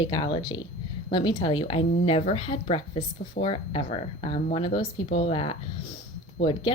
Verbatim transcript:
Shakeology. Let me tell you, I never had breakfast before, ever. I'm one of those people that would get